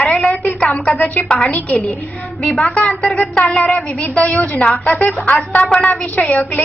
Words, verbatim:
कार्यालयातील कामकाजाची पाहणी केली. विभागाअंतर्गत चालणाऱ्या विविध योजना तसेच आस्थापना विषयक